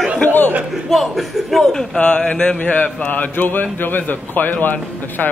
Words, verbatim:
Whoa, whoa, whoa. Uh, and then we have uh, Joven. Joven's the quiet one, the shy